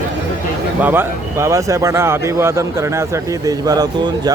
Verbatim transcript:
बाबा बाबासाहेबांना अभिवादन करण्यासाठी देशभरातून